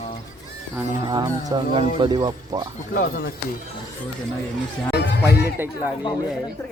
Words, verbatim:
आणि हा आमचा गणपती बाप्पा कुठला होता नक्की पहिली टेक लागलेली आहे.